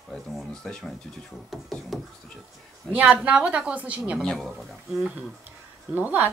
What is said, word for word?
Поэтому в настоящий момент тю-тю-тю, все могут постучать. Значит, ни одного такого случая не было? Не было пока. Угу. Ну ладно.